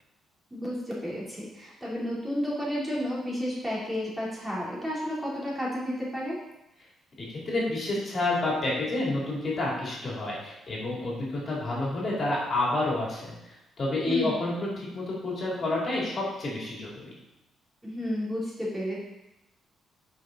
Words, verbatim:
বুঝতে পেরেছি। তবে নতুন দোকানের জন্য বিশেষ প্যাকেজ বা ছাড় এটা আসলে কতটা কাজে দিতে পারে? এক্ষেত্রে বিশেষ ছাড় বা প্যাকেজে নতুন ক্রেতা আকৃষ্ট হয় এবং অভিজ্ঞতা ভালো হলে তারা আবারও আসে। তবে এই হুম, অফারগুলো ঠিকমতো প্রচার করাটাই সবচেয়ে বেশি জরুরি। হুম, বুঝতে পেরেছি।